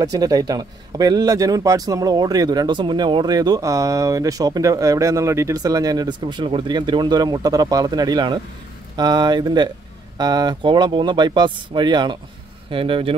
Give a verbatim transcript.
ക്ലച്ചിൻ്റെ ടൈറ്റാണ്. അപ്പോൾ എല്ലാ genuine parts നമ്മൾ ഓർഡർ ചെയ്തു, രണ്ട് ദിവസം മുന്നേ ഓർഡർ ചെയ്തു. എൻ്റെ ഷോപ്പിൻ്റെ എവിടെയാണെന്നുള്ള ഡീറ്റെയിൽസ് എല്ലാം ഞാൻ ഡിസ്ക്രിപ്ഷനിൽ കൊടുത്തിരിക്കാം. തിരുവനന്തപുരം മുട്ടത്തറ പാലത്തിനടിയിലാണ്. ഇതിൻ്റെ കോവളം പോകുന്ന ബൈപ്പാസ് വഴിയാണ് എൻ്റെ